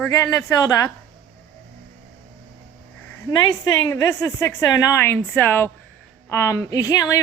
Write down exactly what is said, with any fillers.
We're getting it filled up. Nice thing, this is six oh nine, so um, you can't leave